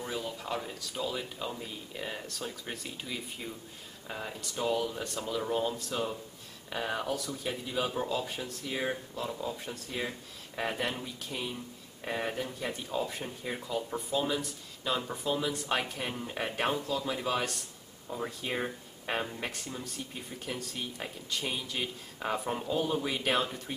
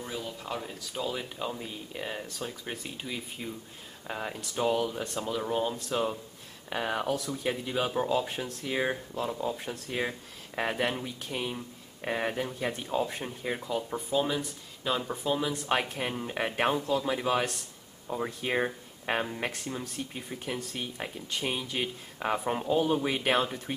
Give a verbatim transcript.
tutorial of how to install it on the uh, Sony Xperia Z two if you uh, install uh, some other ROM. So uh, also we had the developer options here, a lot of options here. Uh, then we came Uh, then we had the option here called performance. Now in performance I can uh, downclock my device over here, um, maximum C P U frequency. I can change it uh, from all the way down to three